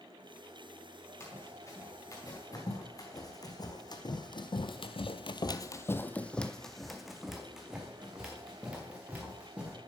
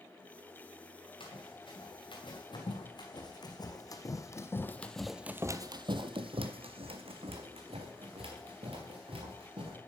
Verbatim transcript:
(no speech)